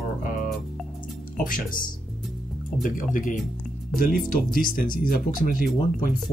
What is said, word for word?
uh, options of the of the game. The lift-off distance is approximately one point four